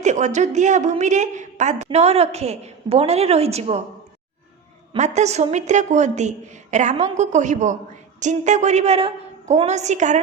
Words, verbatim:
ଅଯୋଧ୍ୟା ଭୂମିରେ ପାଦ ନ ରଖେ ବଣରେ ରହିଯିବ। ମାତା ସୁମିତ୍ରା କୁହନ୍ତି, ରାମଙ୍କୁ କହିବ ଚିନ୍ତା କରିବାର କୌଣସି କାରଣ